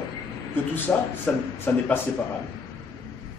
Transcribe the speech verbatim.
que tout ça, ça, ça n'est pas séparable.